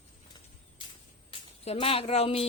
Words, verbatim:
ส่วนมากเรามี